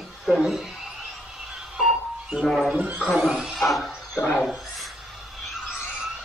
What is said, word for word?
fünf, neun, acht, drei.